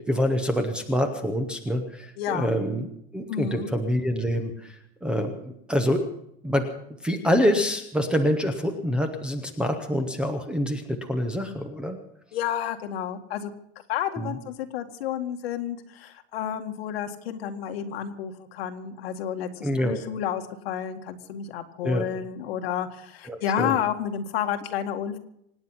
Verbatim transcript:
Wir waren jetzt so bei den Smartphones, ne, Ja. ähm, und dem Mhm. Familienleben. Ähm, also, man wie alles, was der Mensch erfunden hat, sind Smartphones ja auch in sich 'ne tolle Sache, oder? Ja, genau. Also, grade wenn so Mhm. Situationen sind, ähm, wo das Kind dann mal eben anrufen kann: „Also, letzte Stunde Ja. Schule ausgefallen, kannst du mich Ja. abholen?“ Oder Ja, schön. ja, auch mit dem Fahrrad kleiner Unf